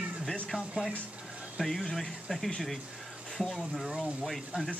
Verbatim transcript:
This complex, they usually they usually fall under their own weight, and this